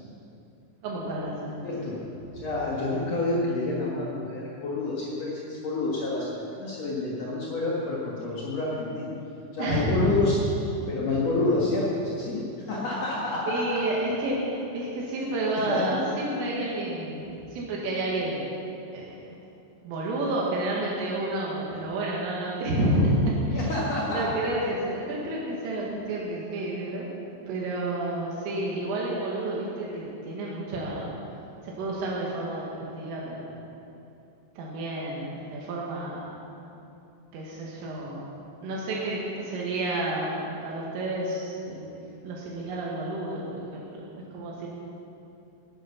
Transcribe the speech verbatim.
¿Cómo cuáles? A ver tú. O sea, yo nunca he oído que le digan a una mujer boludo, siempre dicen es boludo. O sea, las argentinas se lo inventaron eso, pero, pero contra los hombres argentinos. O sea, hay boludos, pero no hay boludas, ¿cierto? Es así. Y eh, es que, es que siempre va, siempre hay alguien, siempre que hay alguien eh, boludo, generalmente un hombre, pero bueno, no, no, no creo que sea, no creo que sea una cuestión de género, pero sí, igual el boludo, viste, Ti- tiene mucha, se puede usar de forma despectiva, pero también de forma, qué sé yo, no sé qué, qué sería para ustedes eh, lo similar al boludo, por ejemplo. Es como decir.